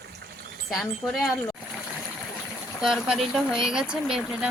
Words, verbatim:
স্নান করে আর তরকারিটা হয়ে গেছে, বেটেটা